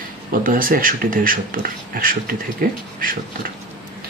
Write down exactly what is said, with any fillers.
কত আছে একষট্টি থেকে সত্তর, একষট্টি থেকে সত্তর।